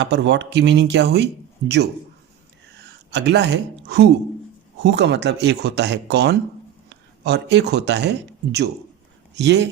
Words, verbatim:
यहाँ पर व्हाट की मीनिंग क्या हुई, जो। अगला है हु। हु का मतलब एक होता है कौन और एक होता है जो। ये